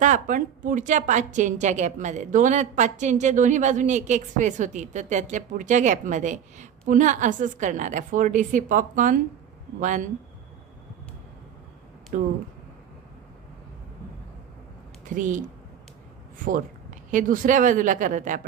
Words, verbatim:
आता आपण पुढच्या पाच चेनच्या गॅपमध्ये दोन पाच चेनच्या दोन्ही बाजूनी एक एक स्पेस होती, तर त्यातल्या पुढच्या गॅपमध्ये पुन्हा असंच करणार आहे. Four D C popcorn, one two three four, हे दुसऱ्या बाजूला करत आहे आपण.